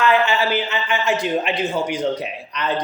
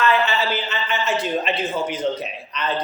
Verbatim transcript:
I, I, I mean, I, I do, I do hope he's okay. I do.